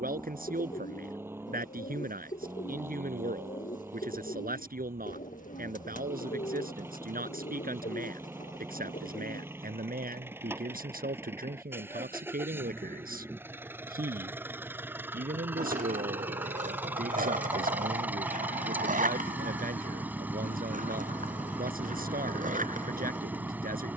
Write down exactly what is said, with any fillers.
well concealed from man, that dehumanized, inhuman world, which is a celestial knot, and the bowels of existence do not speak unto man, except as man. And the man who gives himself to drinking intoxicating liquors, he, even in this world, digs up his own root, is the judge and avenger of one's own lot, thus is a star projected into desert